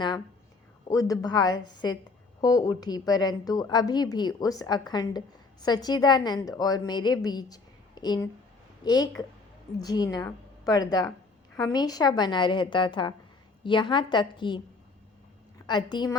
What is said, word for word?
उद्भासित हो उठी, परंतु अभी भी उस अखंड सच्चिदानंद और मेरे बीच इन एक जीना पर्दा हमेशा बना रहता था। यहाँ तक कि अतिमा